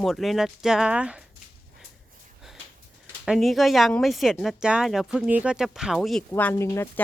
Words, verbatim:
หมดเลยนะจ๊ะอันนี้ก็ยังไม่เสร็จนะจ๊ะเดี๋ยวพรุ่งนี้ก็จะเผาอีกวันหนึ่งนะจ๊ะ